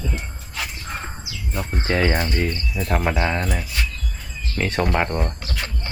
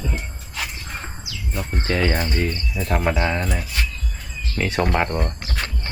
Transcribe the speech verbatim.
ล็อกกุญแจอย่างดีไม่ธรรมดานะมีสมบัติวะ